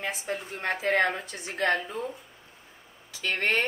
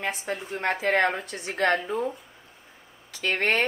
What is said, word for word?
የሚያስፈልጉ ማቴሪያሎች እዚህ ጋር አሉ። ቅቤ